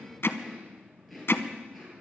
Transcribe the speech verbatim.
(no speech)